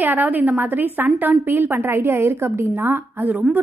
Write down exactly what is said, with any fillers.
யாராவது இந்த மாதிரி சன் டர்ன் பீல் பண்ற ஐடியா இருக்கு அப்படின்னா அது ரொம்ப